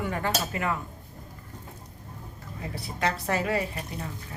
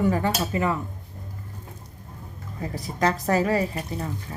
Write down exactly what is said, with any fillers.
แล้วนะครับพี่น้องไปกับชิตักใส่เลยค่ะพี่น้องค่ะ